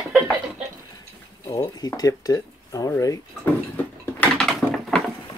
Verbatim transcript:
Oh, he tipped it. All right.